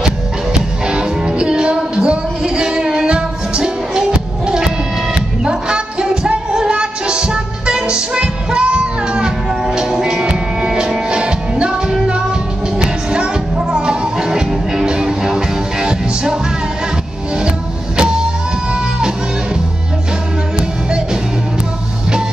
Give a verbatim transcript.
You look good enough to me, but I can tell that you're something sweet. No, no, it's not wrong. So I like to go.